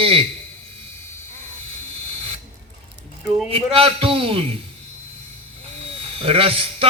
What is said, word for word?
डोंगरातून रस्ता